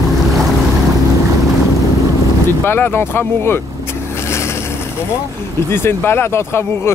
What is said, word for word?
C'est une balade entre amoureux. Comment? Il dit c'est une balade entre amoureux.